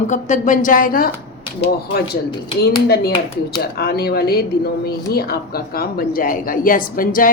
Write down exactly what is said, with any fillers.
कब तक बन जाएगा? बहुत जल्दी, इन द नियर फ्यूचर, आने वाले दिनों में ही आपका काम बन जाएगा। यस, बन जाएगा।